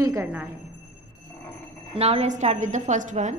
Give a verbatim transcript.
करना है. Now let's start with the first one.